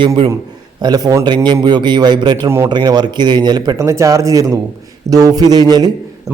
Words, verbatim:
ചെയ്യുമ്പോഴും അല്ല phone ring ചെയ്യുമ്പോഴും ഒക്കെ ഈ വൈബ്രേറ്റർ മോട്ടർ ഇങ്ങനെ വർക്ക് ചെയ്ത് കഴിഞ്ഞാൽ പെട്ടെന്ന് ചാർജ് തീർന്നു പോകും. ഇത് ഓഫ് ചെയ്ത് കഴിഞ്ഞാൽ